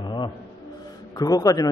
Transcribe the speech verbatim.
아, 그것까지는